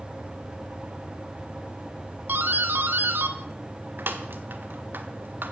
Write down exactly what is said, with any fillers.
(no speech)